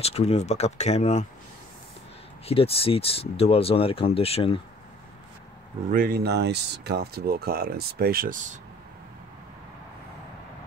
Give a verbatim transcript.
Screen with backup camera, heated seats, dual zone air condition, really nice, comfortable car and spacious.